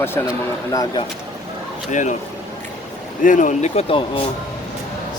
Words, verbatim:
Siya ng mga alaga. Ayan o. Ayan o, likot o. Oh.